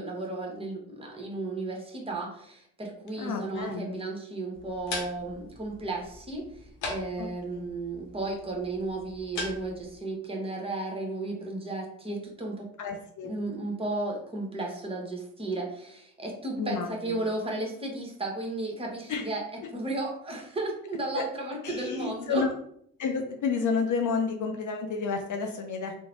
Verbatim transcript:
Lavoro in un'università, per cui ah, sono bene. anche bilanci un po' complessi. Ehm, poi con i nuovi, le nuove gestioni P N R R, i nuovi progetti, è tutto un po', eh sì. un, un po' complesso da gestire. E tu pensa no. che io volevo fare l'estetista, quindi capisci che è proprio dall'altra parte del mondo. Sono, quindi sono due mondi completamente diversi. Adesso mi hai detto